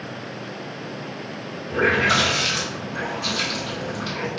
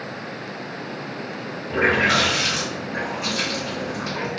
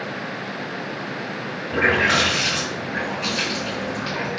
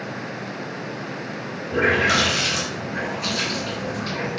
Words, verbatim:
(no speech)